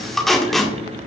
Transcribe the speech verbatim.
(no speech)